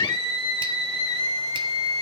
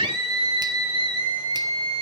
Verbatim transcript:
(no speech)